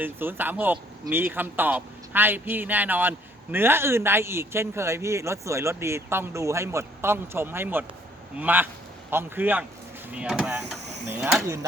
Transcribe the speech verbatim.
หนึ่งศูนย์สามหกมีคำตอบให้พี่แน่นอนเหนืออื่นใดอีกเช่นเคยพี่รถสวยรถดีต้องดูให้หมดต้องชมให้หมดมาห้องเครื่องเนี่ยแหละเหนืออื่นใด